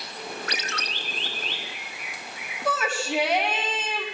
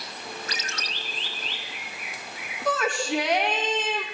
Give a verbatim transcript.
For shame!